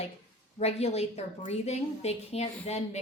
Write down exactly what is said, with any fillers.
like regulate their breathing, they can't then mix